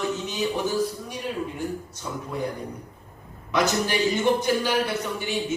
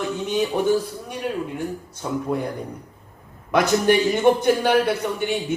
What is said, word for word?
이미 얻은 승리를 우리는 선포해야 됩니다. 마침내 일곱째 날 백성들이